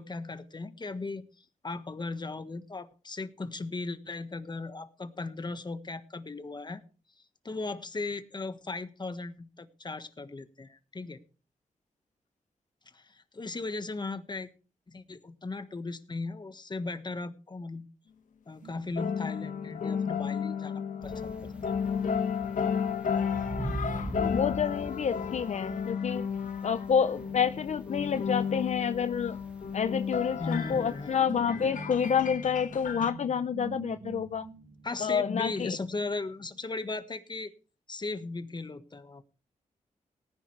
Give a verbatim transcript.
क्या करते हैं कि अभी आप अगर जाओगे तो आपसे कुछ भी, लाइक अगर आपका पंद्रह सौ कैब का बिल हुआ है तो वो आपसे फाइव थाउजेंड तक चार्ज कर लेते हैं, ठीक है। तो इसी वजह से वहां पे आई थिंक उतना टूरिस्ट नहीं है। उससे बेटर आपको मतलब अ, काफी लोग थाईलैंड या फिर बाली जाना पसंद करते तो वो जगह भी अच्छी है क्योंकि अ, को- पैसे भी उतने ही लग जाते हैं। अगर एज ए टूरिस्ट हमको हैं। अच्छा वहाँ पे सुविधा मिलता है तो वहाँ पे जाना ज्यादा बेहतर होगा, हाँ, अ, सेफ ना भी कि सबसे ज्यादा, सबसे बड़ी बात है कि सेफ भी फील होता है वहाँ पे।